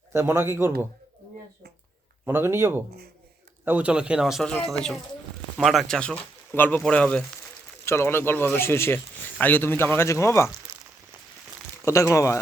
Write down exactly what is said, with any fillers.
তাই মনা কি করবো? মনাকে নিয়ে যাবো? বাবু চলো খেয়ে নাও, আসো আসো তাদের চলো, মা ডাকছে আসো, গল্প পরে হবে, চলো অনেক গল্প হবে শুয়ে শুয়ে। আজকে তুমি কি আমার কাছে ঘুমাবা? কোথায় ঘুমাবা?